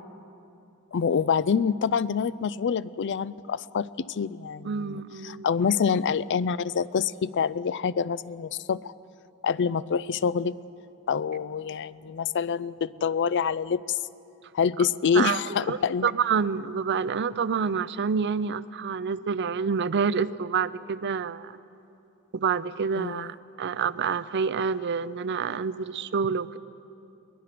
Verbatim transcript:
م وبعدين طبعًا دماغِك مشغولة بتقولي عندِك أفكار كتير يعني، إمم، إمم. أو مثلًا قلقانة عايزة تصحي تعملي حاجة مثلًا الصبح قبل ما تروحي شغلِك، أو يعني مثلًا بتدوّري على لبس هالبس إيه بابقى أو قلقانة هل طبعًا، بابقى قلقانة طبعًا عشان يعني أصحى أنزّل العيال المدارس، وبعد كده وبعد كده إمم. أ أبقى فايقة لإن أنا أنزل الشغل وك